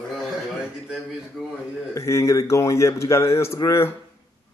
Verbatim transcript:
I ain't get that bitch going yet. He ain't get it going yet, but you got an Instagram?